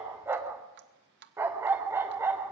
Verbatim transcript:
(no speech)